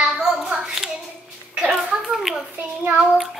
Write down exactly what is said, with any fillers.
Have a muffin. Can I have a muffin now?